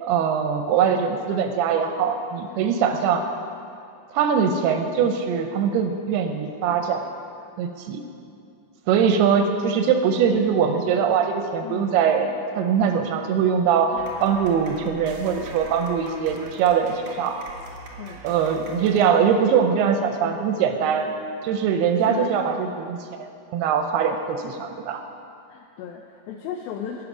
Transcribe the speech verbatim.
呃，国外的这种资本家也好，你可以想象，他们的钱就是他们更愿于发展科技。所以说就是这不是就是我们觉得，哇，这个钱不用在太空探索上，就会用到帮助穷人，或者说帮助一些就是需要的人身上。呃，不是这样的，就不是我们这样想象的这么简单，就是人家就是要把这部分钱用到发展科技上，对吧？对，确实，我觉得